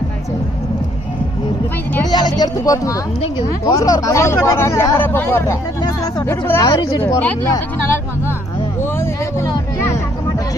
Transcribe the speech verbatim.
எடுத்து போட்டு நல்லா இருப்பாங்க.